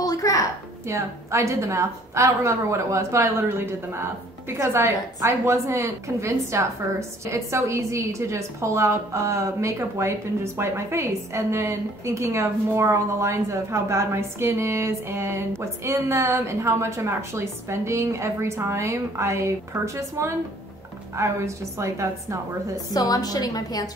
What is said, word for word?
Holy crap. Yeah, I did the math. I don't remember what it was, but I literally did the math. Because I, I wasn't convinced at first. It's so easy to just pull out a makeup wipe and just wipe my face, and then thinking of more on the lines of how bad my skin is and what's in them and how much I'm actually spending every time I purchase one, I was just like, that's not worth it. So I'm shitting my pants